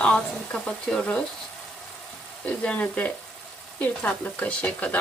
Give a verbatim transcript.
Altını kapatıyoruz. Üzerine de bir tatlı kaşığı kadar